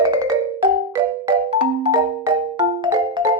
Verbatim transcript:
(no speech)